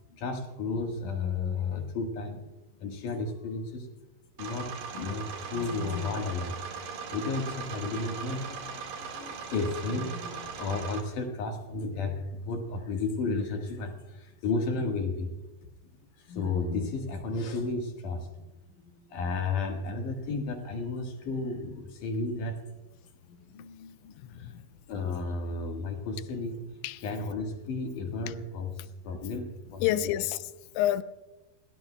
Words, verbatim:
Trust grows uh, through time and shared experiences, not like who you are alone. Whether it's a continuous, a friend, or unsaid trust from the backbone of meaningful relationship and emotional well-being. So this is according to me is trust. And another thing that I was to say you that uh, my question is, can honesty ever cause problem? What do you Yes, think? yes. Uh,